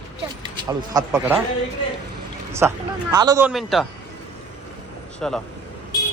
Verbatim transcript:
हळूच हात पकडा सा आलो दोन मिनिटं चला